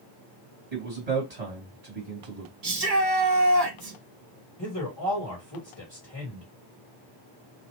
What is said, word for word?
It was about time to begin to look. Shit! Hither all our footsteps tend.